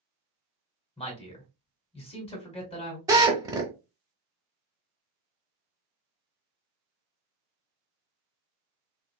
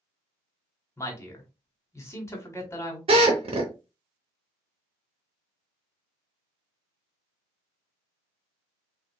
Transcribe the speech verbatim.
My dear, you seem to forget that I